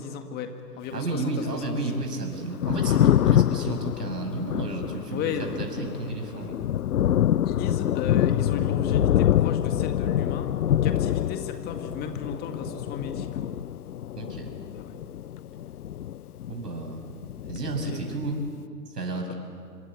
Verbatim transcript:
dix ans, ouais, environ ah oui, soixante oui, à soixante. Ah oui, oui, ça va. En fait, c'est presque aussi longtemps qu'un lion. Tu, tu ouais. peux faire ta vie avec ton éléphant. Ils disent euh, ils ont une longévité proche de celle de l'humain. En captivité, certains vivent même plus longtemps grâce aux soins médicaux. Ok. Bon bah, vas-y, hein, c'était tout. C'est la dernière fois.